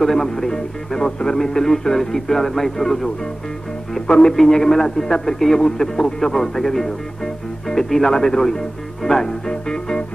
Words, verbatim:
De Manfredi, mi posso permettere il lusso delle scritture del maestro Tosoni. E poi mi pigna che me la si sta perché io puzzo e puzzo forte, capito? Per dirla alla Petrolina. Vai.